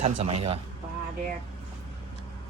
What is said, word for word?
ทันสมัยใช่ปะปลาแดก